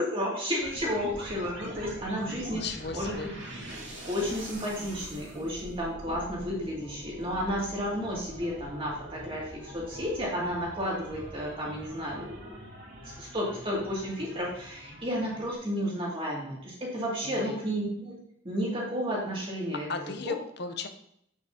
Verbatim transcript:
Вообще ничего общего. Ну, то есть она в жизни Ничего может себе. быть очень симпатичной, очень там классно выглядящей, но она все равно себе там на фотографии в соцсети, она накладывает, э, там, я не знаю, сто сто восемь фильтров, и она просто неузнаваемая. То есть это вообще, ну, Ой. к ней нет никакого отношения. А а ты этот ее, фото получа